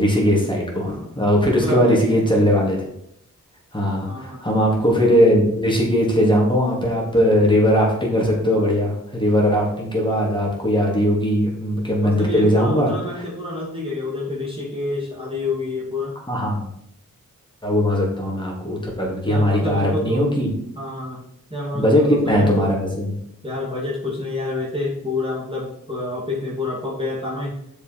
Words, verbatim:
Rishikesh side को, फिर उसके बाद ऋषिकेश चलने वाले थे। हाँ, हम आपको फिर ऋषिकेश ले जाऊंगा, वहाँ पे आप रिवर राफ्टिंग कर सकते हो बढ़िया। रिवर राफ्टिंग के बाद आपको ये आदि योगी के अच्छा, मंदिर पे ये ले पूरा जाऊंगा। उत्तराखंड से पूरा नजदीक है क्या? उधर पे ऋषिकेश, आदि योगी, ये पूरा। हाँ हाँ, मैं घुमा सकता हूँ मैं आपको उत्तराखंड की, यार हमारी मतलब कार चलो अपनी तो। होगी। हाँ हाँ हाँ। यार मतलब बजट चलो तो कितना है मैं। तुम्हारा वैसे? यार बजट कुछ नहीं यार, वैसे पूरा मतलब ऑफिस में पूरा पक गया था मैं।